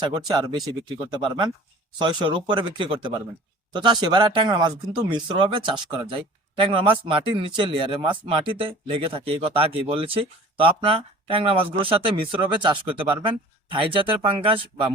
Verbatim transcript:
চেষ্টা করছি আরো বেশি বিক্রি করতে পারবেন, ছয়শোর উপরে বিক্রি করতে পারবেন। তো চাষি ভাইরা ট্যাংরা মাছ কিন্তু মিশ্রভাবে চাষ করা যায়। ট্যাংরা মাছ মাটির নিচে লেয়ারের মাছ, মাটিতে লেগে থাকে, এই কথা আগেই বলেছি। তো আপনার ট্যাংরা মাছগুলোর সাথে মিশ্রভাবে চাষ করতে পারবেন। থাই জাতের পাঙ্গাস বা